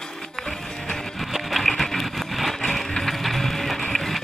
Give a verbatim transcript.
(no speech)